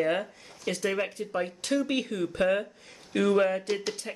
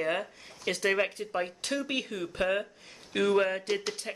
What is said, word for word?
is directed by Toby Hooper, who uh, did the